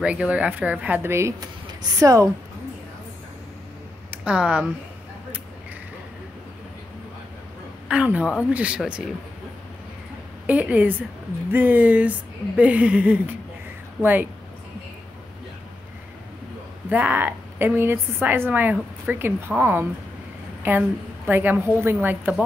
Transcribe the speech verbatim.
regular after I've had the baby. So, um, I don't know. Let me just show it to you. It is this big. Like, that. I mean, it's the size of my freaking palm. And, like, I'm holding, like, the ball.